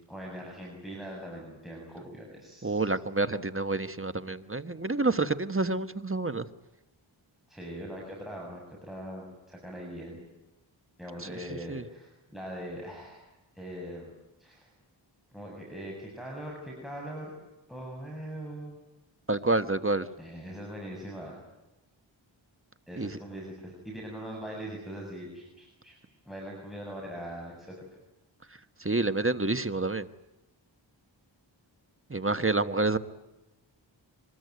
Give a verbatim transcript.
O en Argentina también tienen Uh, cumbiones. la cumbia argentina es buenísima también. Eh, Mira que los argentinos hacen muchas cosas buenas. Sí, una que otra, una que otra sacan ahí bien. Digamos, Sí, sí, sí. eh, la de... eh, como que, eh, qué calor, qué calor, oh, eh, oh. Tal cual, tal cual. Eh, esa es buenísima. Y Esas sí, cumbiecitas. Y tienen unos bailecitos así. Bailan cumbia de una manera exótica. sí, le meten durísimo también. Y más que las mujeres